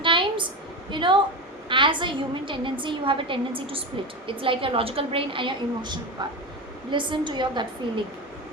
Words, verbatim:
Sometimes, you know, as a human tendency, you have a tendency to split. It's like your logical brain and your emotional part. Listen to your gut feeling.